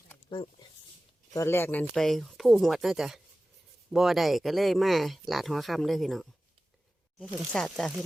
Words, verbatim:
ตอนแรกนั้นไปผู้หวดนะจ๊ะบ่อใดก็เลยมาหลาดหัวค่ำเลยพี่น้องนี่ถึงศาสตร์จ้ะพี่